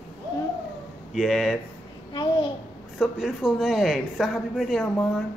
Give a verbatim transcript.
Hmm? Yes. Hi. So beautiful name. So happy birthday, Arman.